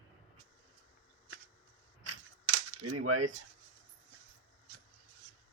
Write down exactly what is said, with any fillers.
Anyways,